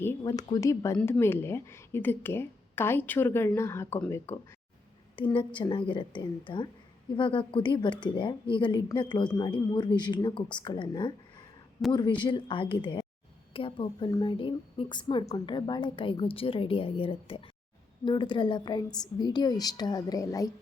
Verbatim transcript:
ಒಂದು ಕುದಿ ಬಂದ ಮೇಲೆ ಇದಕ್ಕೆ ಕಾಯಿ ಚೂರುಗಳನ್ನ ಹಾಕ್ಕೊಬೇಕು, ತಿನ್ನೋಕ್ಕೆ ಚೆನ್ನಾಗಿರುತ್ತೆ ಅಂತ. ಇವಾಗ ಕುದಿ ಬರ್ತಿದೆ. ಈಗ ಲಿಡ್ನ ಕ್ಲೋಸ್ ಮಾಡಿ ಮೂರು ವಿಜಿಲ್ನ ಕುಗ್ಸ್ಕೊಳ್ಳೋಣ. ಮೂರು ವಿಜಿಲ್ ಆಗಿದೆ. ಕ್ಯಾಪ್ ಓಪನ್ ಮಾಡಿ ಮಿಕ್ಸ್ ಮಾಡಿಕೊಂಡ್ರೆ ಬಾಳೆಕಾಯಿ ಗೊಜ್ಜು ರೆಡಿಯಾಗಿರುತ್ತೆ. ನೋಡಿದ್ರಲ್ಲ ಫ್ರೆಂಡ್ಸ್, ವಿಡಿಯೋ ಇಷ್ಟ ಆದರೆ ಲೈಕ್